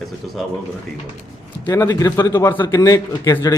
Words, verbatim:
SHO ਸਾਹਿਬ ਉਹਨਾਂ ਨੇ team ਵਾਲੇ ਤੇ ਇਹਨਾਂ ਦੀ ਗ੍ਰਿਫਤਾਰੀ ਤੋਂ ਬਾਅਦ ਸਰ ਕਿੰਨੇ ਕੇਸ ਜਿਹੜੇ